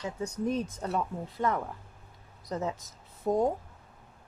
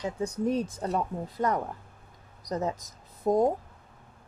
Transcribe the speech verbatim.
that this needs a lot more flour. So that's four